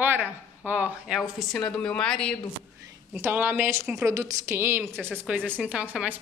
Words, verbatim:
Agora, ó, é a oficina do meu marido. Então, lá mexe com produtos químicos, essas coisas assim, então, você é mais